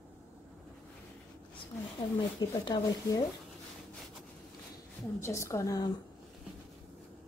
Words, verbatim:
So I have my paper towel here. I'm just gonna